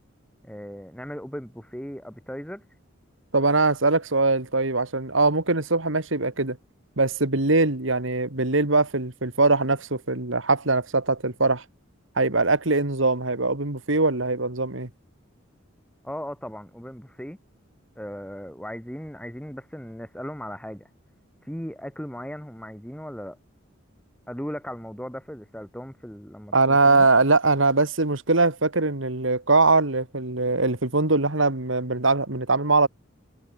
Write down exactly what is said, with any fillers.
آه نعمل اوبن بوفيه ابيتايزر. طب انا هسألك سؤال، طيب عشان اه ممكن الصبح ماشي يبقى كده، بس بالليل يعني بالليل بقى في ال- في الفرح نفسه، في الحفلة نفسها بتاعة الفرح، هيبقى الاكل ايه نظام؟ هيبقى اوبن بوفيه ولا هيبقى نظام ايه؟ اه اه طبعا اوبن بوفيه. آه وعايزين عايزين بس نسألهم على حاجة، في اكل معين هم عايزينه ولا لا؟ قالوا لك على الموضوع ده في اللي سألتهم في ال- لما اتصلت بيهم؟ انا لا، انا بس المشكلة فاكر ان القاعة اللي في ال- اللي في الفندق اللي احنا بن- بنتعامل بنتعامل معاها